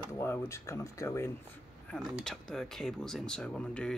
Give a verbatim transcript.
the wire would kind of go in, and then you tuck the cables in. So what I'm going to do